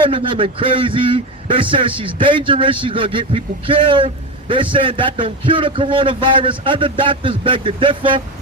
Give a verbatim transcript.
the woman crazy. They said she's dangerous. She's going to get people killed. They said that don't cure the coronavirus. Other doctors beg to differ.